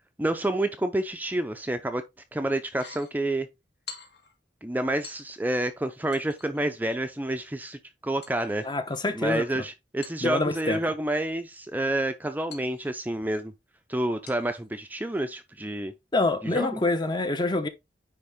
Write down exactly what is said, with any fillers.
Não sou muito competitivo, assim, acaba que é uma dedicação que, ainda mais, é, conforme a gente vai ficando mais velho, vai sendo mais difícil de colocar, né? Ah, com certeza, Mas eu- pô. esses Demanda jogos muito aí eu tempo. jogo mais é, casualmente, assim mesmo. Tu, tu é mais competitivo nesse tipo de, Não, de mesma jogo? coisa, né? Eu já joguei.